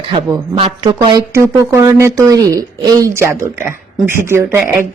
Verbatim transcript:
দেখাবো মাত্র কয়েকটি উপকরণে তৈরি এই জাদুটা। ভিডিওটা এক